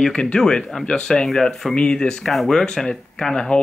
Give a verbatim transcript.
You can do it. I'm just saying that for me this kind of works and it kind of holds